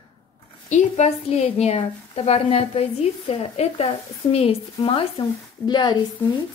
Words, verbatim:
И последняя товарная позиция — это смесь масел для ресниц.